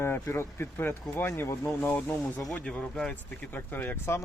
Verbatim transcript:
Підпорядкування в одному, на одному заводі виробляються такі трактори, як саме